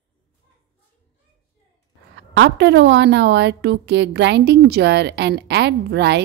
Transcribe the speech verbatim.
After one hour, took a grinding jar and add rice.